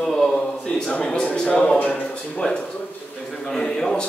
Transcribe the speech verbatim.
Sí, sabemos los impuestos. Exactamente. Eh, vamos